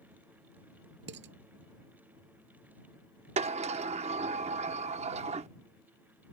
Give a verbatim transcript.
(no speech)